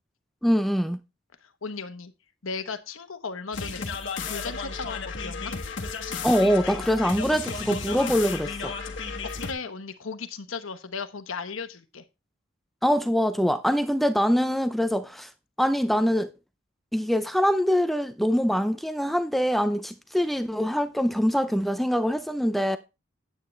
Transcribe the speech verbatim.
음음. 언니, 언니. 내가 친구가 얼마 전에 불젠 탈당한 거 기억나? 어어. 나 그래서 안 그래도 그거 물어보려고 그랬어. 어 그래. 언니 거기 진짜 좋았어. 내가 거기 알려줄게. 어 좋아, 좋아. 아니 근데 나는 그래서 아니 나는 이게 사람들을 너무 많기는 한데 아니 집들이도 할 겸 겸사겸사 생각을 했었는데